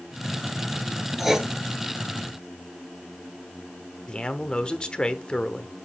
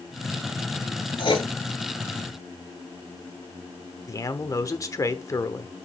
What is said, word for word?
The animal knows its trade thoroughly.